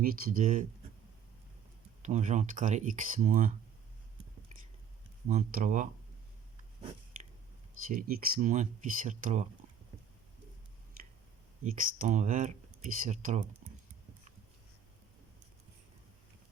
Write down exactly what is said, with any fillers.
huit, deux, tangente carré x moins, moins trois sur x moins pi sur trois, x tend vers pi sur trois.